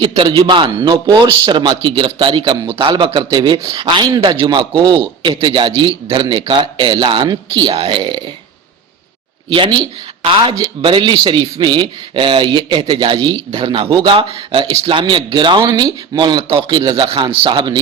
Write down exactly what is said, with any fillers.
कि तर्जुमान नौपोर शर्मा की गिरफ्तारी का मुतालबा करते हुए आइंदा जुमा को एहतजाजी धरने का ऐलान किया है। यानी आज बरेली शरीफ में ये एहतजाजी धरना होगा इस्लामिया ग्राउंड में। मौलाना तौकीर रजा खान साहब ने